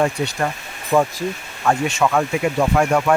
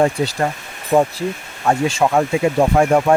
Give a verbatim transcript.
চেষ্টা করছি। আজকে সকাল থেকে দফায় দফায়